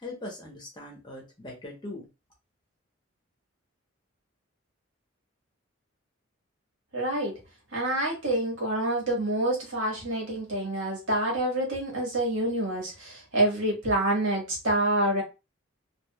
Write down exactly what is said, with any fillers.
help us understand Earth better too. Right, and I think one of the most fascinating thing is that everything is a universe. Every planet, star,